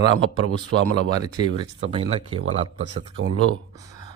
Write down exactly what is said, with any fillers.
రామప్రభు స్వాముల వారిచే విరచితమైన కేవలాత్మ శతకంలో